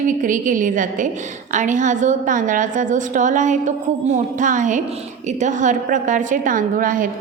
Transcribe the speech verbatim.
विक्री केली जाते आणि हा जो तांदळाचा जो स्टॉल आहे तो खूप मोठा आहे. इथं हर प्रकारचे तांदूळ आहेत.